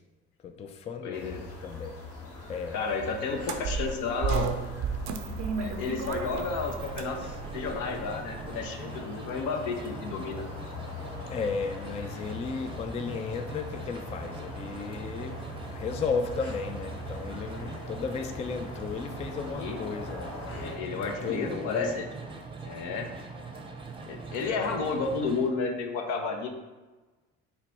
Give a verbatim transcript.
Que eu tô fã dele também. É. Cara, ele tá tendo pouca chance lá. No... Ele só joga os campeonatos regionais lá, né? É o Mbappé que domina. É, mas ele, quando ele entra, o que, que ele faz? Ele resolve também, né? Então, ele, toda vez que ele entrou, ele fez alguma e, coisa. Ele é o artilheiro, parece. É. Ele erra gol igual todo mundo, né? Teve uma cavadinha.